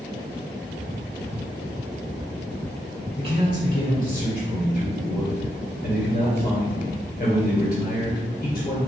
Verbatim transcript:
The cats began to search for me through the wood, and they could not find me, and when they were tired, each one